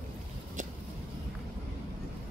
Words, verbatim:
(no speech)